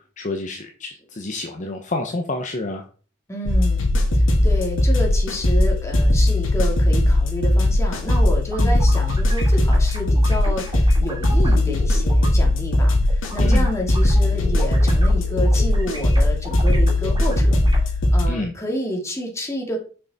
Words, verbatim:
说就是自己喜欢的这种放松方式啊。嗯，对，这个其实呃是一个可以考虑的方向。那我就在想，就是说最好是比较有意义的一些奖励吧。那这样呢，其实也成了一个记录我的整个的一个过程。呃，可以去吃一顿